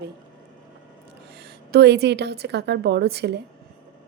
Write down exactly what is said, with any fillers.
তো এই যে এটা হচ্ছে কাকার বড় ছেলে।